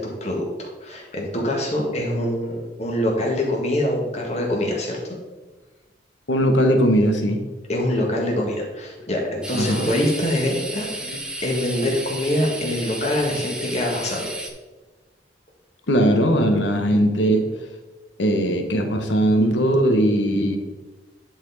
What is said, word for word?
tus productos. En tu caso es un, un local de comida, un carro de comida, ¿cierto? Un local de comida, sí. Es un local de comida. Ya, entonces tu lista de venta es vender comida en el local a la gente que va pasando. Claro, a la gente eh, que va pasando y